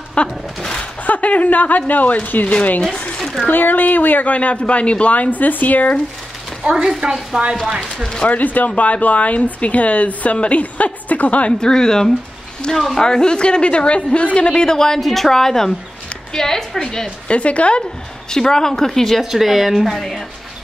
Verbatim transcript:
I do not know what she's doing. This is a girl. Clearly, we are going to have to buy new blinds this year. Or just don't buy blinds. Or just don't buy blinds because somebody likes to climb through them. No. Or who's gonna be the who's gonna be the one to yeah. try them? Yeah, it's pretty good. Is it good? She brought home cookies yesterday and.